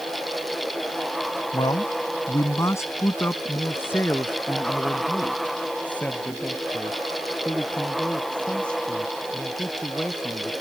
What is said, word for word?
Well, we must put up more sails in our boat, said the doctor, so we can go faster and get away from the